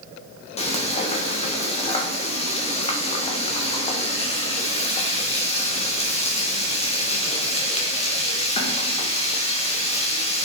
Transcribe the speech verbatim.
(no speech)